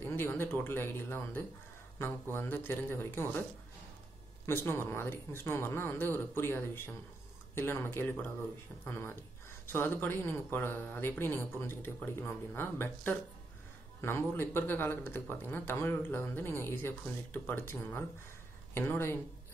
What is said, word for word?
ஹிந்தி வந்து டோட்டல் ஐடியெல்லாம் வந்து நமக்கு வந்து தெரிஞ்ச வரைக்கும் ஒரு மிஸ்னோமர் மாதிரி. மிஸ்னோமர்னால் வந்து ஒரு புரியாத விஷயம், இல்லை நம்ம கேள்விப்படாத ஒரு விஷயம் அந்த மாதிரி. ஸோ அதுபடி நீங்கள் ப அதை எப்படி நீங்கள் புரிஞ்சுக்கிட்டு படிக்கணும் அப்படின்னா பெட்டர் நம்ம ஊரில் இப்போ இருக்க காலகட்டத்துக்கு பார்த்தீங்கன்னா தமிழில் வந்து நீங்கள் ஈஸியாக புரிஞ்சுக்கிட்டு படிச்சிங்கன்னா என்னோட